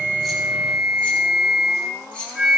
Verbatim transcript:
(no speech)